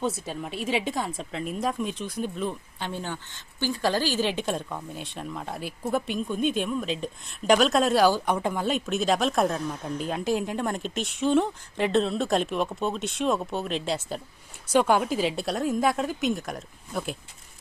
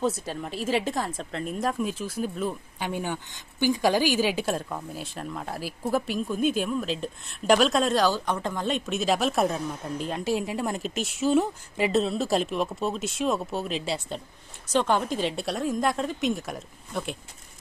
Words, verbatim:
Opposite అనమాట. ఇది red concept అండి. ఇందాక మీరు చూసింది blue I mean pink colour, ఇది రెడ్ కలర్ కాంబినేషన్ అనమాట. అది ఎక్కువగా పింక్ ఉంది, ఇదేమో రెడ్. డబల్ కలర్ అవటం వల్ల ఇప్పుడు ఇది డబల్ కలర్ అనమాట అండి. అంటే ఏంటంటే మనకి టిష్యూను రెడ్ రెండు కలిపి ఒక పోగు టిష్యూ ఒక పోగు రెడ్ వేస్తాడు. సో కాబట్టి ఇది red colour, ఇందాకది pink colour. Okay,